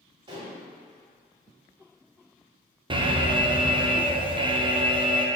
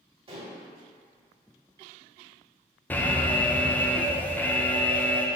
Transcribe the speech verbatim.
(no speech)